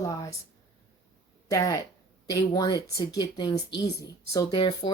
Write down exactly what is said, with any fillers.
realize that they wanted to get things easy. So therefore,